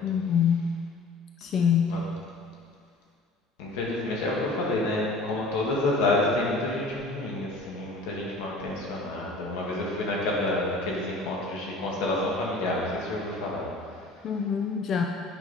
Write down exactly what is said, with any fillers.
Uhum. Sim. Não- Infelizmente, é o que eu falei, né? Como todas as áreas, tem muita gente ruim, assim, muita gente mal intencionada. Uma vez eu fui naquela, naqueles encontros de constelação familiar, não sei se você já ouviu falar. Uhum, já.